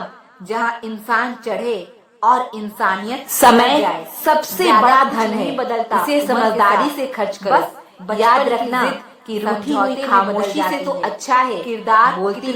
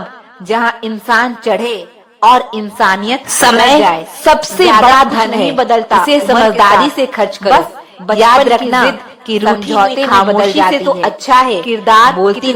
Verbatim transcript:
जहाँ इंसान चढ़े और इंसानियत समय जाए सबसे बड़ा धन है, बदलता इसे समझदारी से खर्च करो। याद रखना कि रूठी हुई खामोशी से तो अच्छा है किरदार बोलती